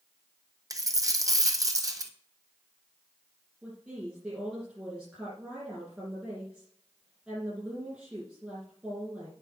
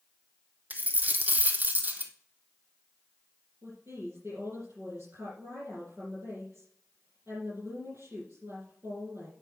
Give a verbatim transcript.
With these, the oldest wood is cut right out from the base, and the blooming shoots left full length.